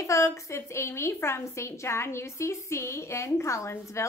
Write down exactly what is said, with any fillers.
Hey folks, it's Amy from Saint John U C C in Collinsville.